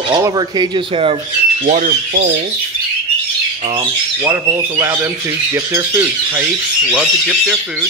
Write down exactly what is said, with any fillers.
All of our cages have water bowls. Um, water bowls allow them to dip their food. Coyotes love to dip their food.